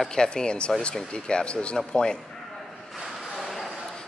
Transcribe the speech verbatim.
I have caffeine, so I just drink decaf, so there's no point.